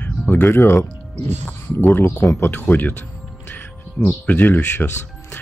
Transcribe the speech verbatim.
Вот говорю, горлуком подходит. Ну, поделюсь сейчас.